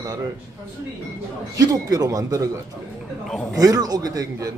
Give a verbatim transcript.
나를 기독교로 만들어 교회를 오게 된 게